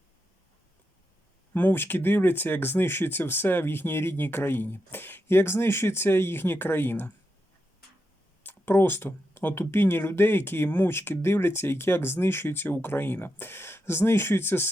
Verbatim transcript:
мовчки дивляться, як знищується все в їхній рідній країні. І як знищується їхня країна. Просто отупіння людей, які мовчки дивляться, як знищується Україна. Знищується